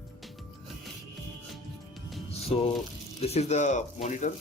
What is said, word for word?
So this is the monitor.